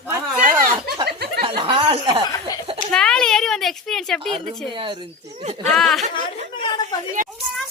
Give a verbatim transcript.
மேல ஏறி வந்த எக்ஸ்பீரியன்ஸ் எப்படி இருந்துச்சு?